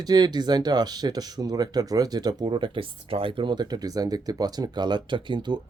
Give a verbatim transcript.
যে ডিজাইনটা আসছে এটা সুন্দর একটা ড্রেস, যেটা পুরোটা একটা স্ট্রাইপের মতো একটা ডিজাইন দেখতে পাচ্ছেন। কালারটা কিন্তু